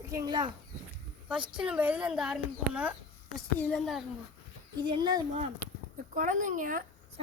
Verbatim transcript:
ஓகேங்களா? ஃபஸ்ட்டு நம்ம எதுலேருந்து ஆரம்பிப்போம்னா ஃபஸ்ட்டு இதுலேருந்து ஆரம்பிப்போம். இது என்னதுமா, இந்த குழந்தைங்க